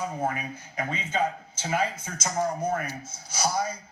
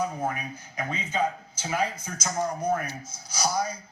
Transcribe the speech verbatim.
warning, and we've got tonight through tomorrow morning high